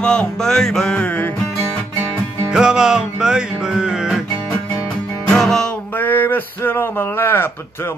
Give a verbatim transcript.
on, baby. Come on, baby. Come on, baby. Sit on my lap and tell me.